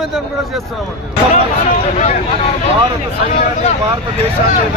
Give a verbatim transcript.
కూడా చేస్తున్నాం భారత సైన్యాన్ని భారతదేశాన్ని